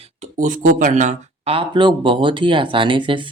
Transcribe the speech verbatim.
तो उसको पढ़ना आप लोग बहुत ही आसानी से